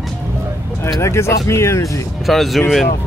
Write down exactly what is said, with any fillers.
Hey, that gives off me energy. I'm trying to zoom in. Off.